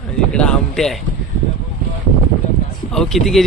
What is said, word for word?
इकडे आमटे आहे. अहो किती केजी